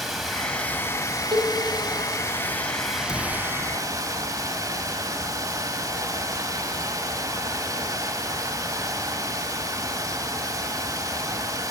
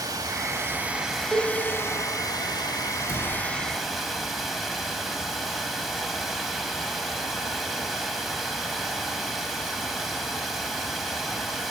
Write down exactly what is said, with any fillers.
(no speech)